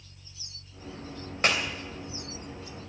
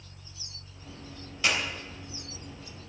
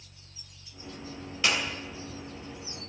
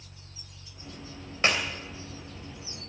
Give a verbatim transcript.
(no speech)